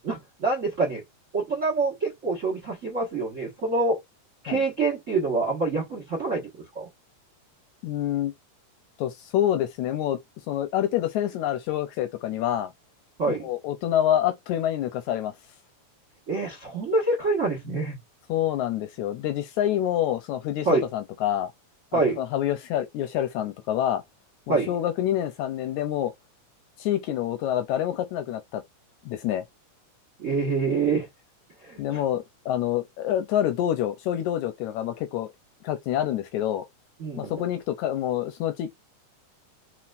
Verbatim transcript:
なんですかね、大人も結構将棋指しますよね。そのはい。経験っていうのはあんまり役に立たないってことですか？うーんと、そうですね、もう、その、ある程度センスのある小学生とかには、はい。もう大人はあっという間に抜かされます。えー、そんな世界なんですね。そうなんですよ。で、実際もう、その藤井聡はい。太さんとか、あとそはい。の羽生善治善治さんとかは、もうはい。小学にねん、さんねんでもう、地域の大人が誰も勝てなくなったですね。えでも、あの、とある道場、将棋道場っていうのが、まあ、結構各地にあるんですけど、ー、うまあ、そん。こに行くとか、もうその地